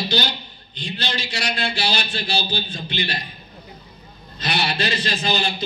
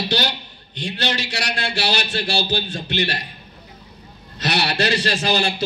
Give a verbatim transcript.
हिंजवडीकरांना गावाचं गाव पण जपलेलं आहे. हा आदर्श असावा लागतो.